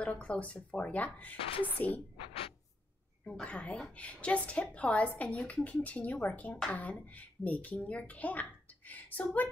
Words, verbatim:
A little closer for you to see. Okay, just hit pause and you can continue working on making your cat. So what